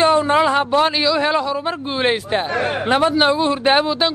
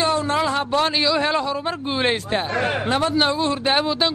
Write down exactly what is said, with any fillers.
oo nolol habboon iyo u helo horumar guulaysta nabadna ugu hurdaamu